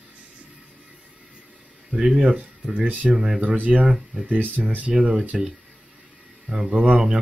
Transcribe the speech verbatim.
Привет, прогрессивные друзья, это Истинный Следователь. Была у меня